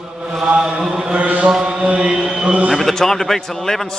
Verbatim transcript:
And with the time to beat's eleven